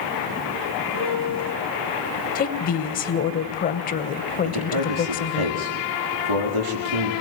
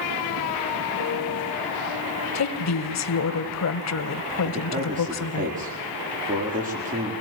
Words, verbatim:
Take these, he ordered peremptorily, pointing to the books and notes.